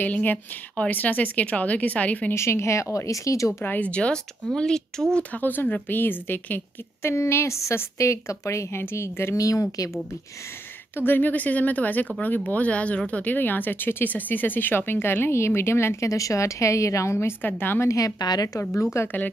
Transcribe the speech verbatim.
Detailing है और इस तरह से इसके ट्राउज़र की सारी फिनिशिंग है। और इसकी जो price just only two thousand rupees. देखें कितने सस्ते कपड़े हैं जी, गर्मियों के वो भी। तो गर्मियों के सीज़न में तो वैसे कपड़ों की बहुत ज़्यादा ज़रूरत होती है, तो यहाँ से अच्छी अच्छी सस्ती सस्ती शॉपिंग कर लें। ये मीडियम लेंथ के अंदर शर्ट है, ये राउंड में इसका दामन है, पैरेट और ब्लू का कलर